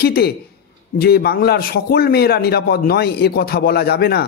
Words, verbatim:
প্রেক্ষিতে যে বাংলার সকল মেয়েরা নিরাপদ নয় এ কথা বলা যাবে না।